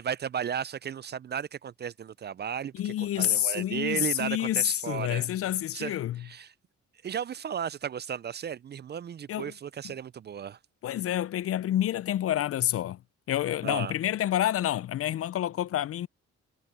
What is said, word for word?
vai trabalhar, só que ele não sabe nada que acontece dentro do trabalho, porque cortaram a Isso, memória dele e isso, nada acontece isso, velho. fora. Você já Você assistiu? já ouvi falar, você tá gostando da série? Minha irmã me indicou e Eu, falou que a série é muito boa. pois é, eu peguei a primeira temporada só. Eu, eu, não, Ah, primeira temporada não. A minha irmã colocou pra mim.